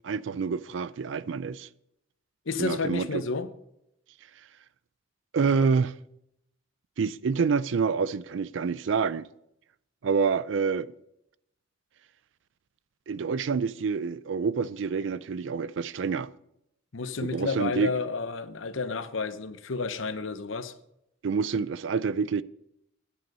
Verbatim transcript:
einfach nur gefragt, wie alt man ist. Ist das heute nicht mehr so? Äh, wie es international aussieht, kann ich gar nicht sagen. Aber äh, in Deutschland ist die, in Europa sind die Regeln natürlich auch etwas strenger. Musst du Du brauchst dann mittlerweile wirklich, äh, ein Alter nachweisen und Führerschein oder sowas? du musst dann das Alter wirklich